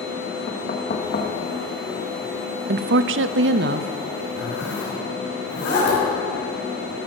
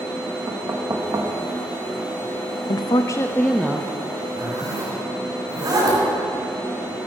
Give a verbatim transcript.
Unfortunately enough,